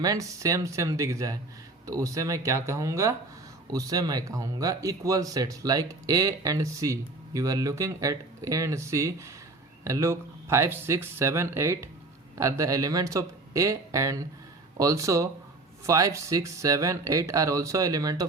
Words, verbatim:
Element same same दिख जाए तो उसे मैं क्या कहूँगा, उसे मैं कहूँगा equal sets like A and C. You are looking at A and C. Look five six seven eight are the elements of A and also five six seven eight are also element of